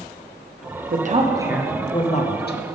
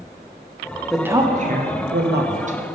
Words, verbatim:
Without care, we're lost.